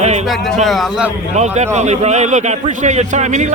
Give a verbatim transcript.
Hey, respect that. I love you. Most definitely, bro. Hey, look, I appreciate your time. Any